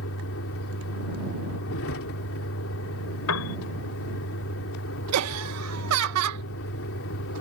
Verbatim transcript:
(no speech)